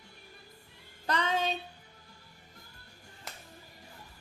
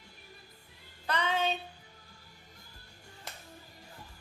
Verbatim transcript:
Bye.